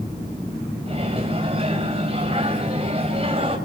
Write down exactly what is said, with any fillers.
(no speech)